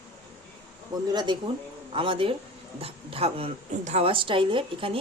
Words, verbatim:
বন্ধুরা দেখুন আমাদের ধাওয়া স্টাইলের এখানে